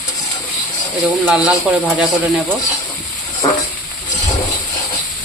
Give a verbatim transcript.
এরকম লাল লাল করে ভাজা করে নেব।